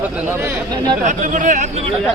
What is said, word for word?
ಹಾಂ